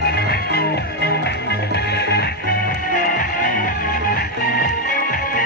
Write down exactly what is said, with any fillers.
(no speech)